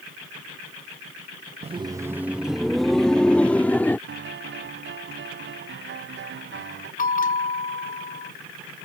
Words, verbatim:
(no speech)